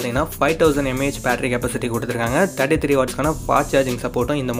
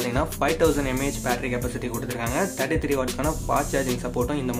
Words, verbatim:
பார்த்தீங்கன்னா five thousand mAh battery capacity கொடுத்துருக்காங்க. Thirty three வாட்ஸ்க்கான fast charging சப்போர்ட்டும் இந்த